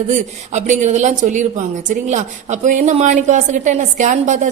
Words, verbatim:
அப்படிங்கறதெல்லாம் சொல்லியிருப்பாங்க. சரிங்களா? அப்போ என்ன மாணிக்கவாசகிட்ட என்ன ஸ்கேன் பார்த்தா